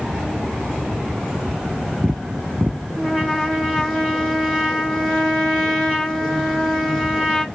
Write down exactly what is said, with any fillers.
(no speech)